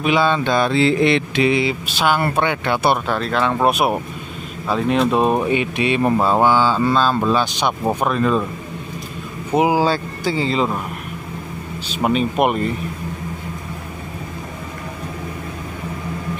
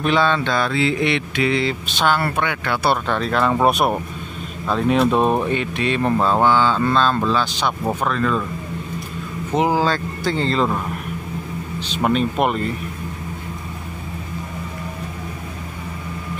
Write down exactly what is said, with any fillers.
Tampilan dari E D Sang Predator dari Karangploso. Kali ini untuk E D membawa enam belas subwoofer ini lur. Full lighting ini lur. Mening pol ini.